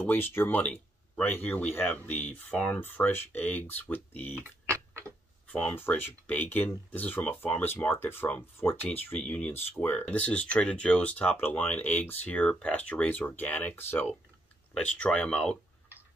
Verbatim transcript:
waste your money. Right here we have the Farm Fresh eggs with the Farm Fresh bacon. This is from a farmer's market from fourteenth Street Union Square. And this is Trader Joe's top of the line eggs here, pasture raised organic. So let's try them out.